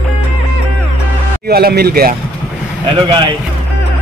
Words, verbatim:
वाला मिल गया। Hello guys.